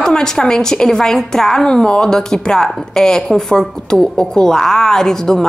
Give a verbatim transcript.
automaticamente ele vai entrar num modo aqui para é, conforto ocular e tudo mais.